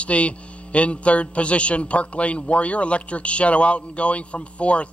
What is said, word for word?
In third position, Park Lane Warrior. Electric Shadow out and going from fourth.